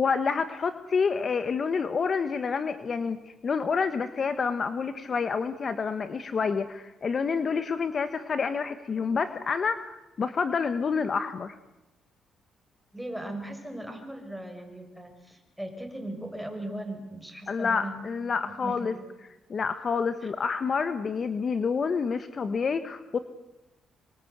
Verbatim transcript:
ولا هتحطي آه، اللون الاورنج الغامق، يعني لون اورنج بس هي تغمقهولك شويه او انت هتغمقيه شويه. اللونين دول شوفي انت عايزه تختاري انهي واحد فيهم، بس انا بفضل اللون الاحمر. ليه بقى؟ انا بحس ان الاحمر آه، يعني بيبقى آه، كاتم البق قوي، اللي هو مش حاسه ان لا انا لا خالص، مكان. لا خالص، الاحمر بيدي لون مش طبيعي.